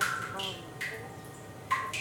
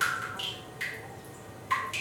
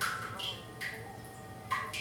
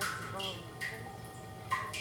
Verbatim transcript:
(no speech)